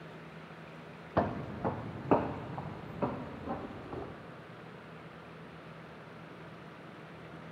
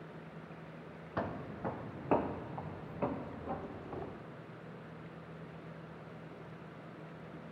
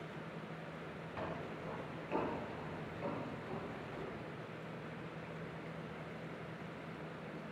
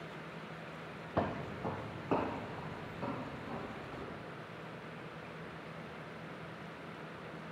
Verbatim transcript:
(no speech)